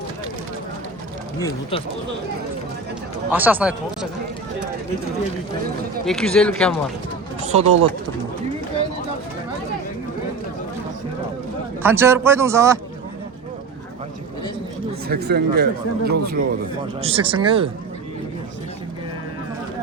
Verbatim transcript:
Ақшасын айтып қойшы. екі жүз елу кем бар. Сода олады тұр. Қанша беріп қойдыңыз аға? сексенге жол сұрап отыр. жүз сексенге?